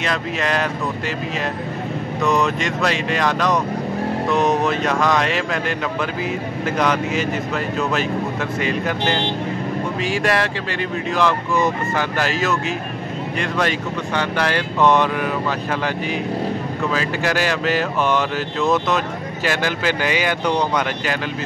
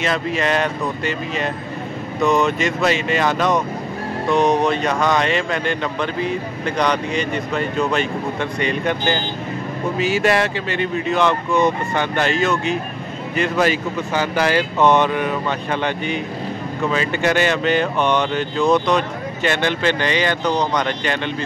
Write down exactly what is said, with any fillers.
भी है, तोते भी हैं। तो जिस भाई ने आना हो तो वो यहाँ आए। मैंने नंबर भी लगा दिए जिस भाई जो भाई कबूतर सेल करते हैं। उम्मीद है कि मेरी वीडियो आपको पसंद आई होगी। जिस भाई को पसंद आए और माशाल्लाह जी कमेंट करें हमें, और जो तो चैनल पे नए हैं तो वो हमारा चैनल भी